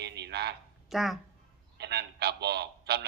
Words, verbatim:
นี่นะจ้าฉะนั้นก็บอกสำ